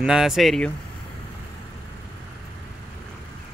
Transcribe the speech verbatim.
Nada serio.